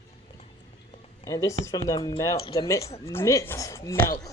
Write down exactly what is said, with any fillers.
And this is from the melt, the mint, mint melt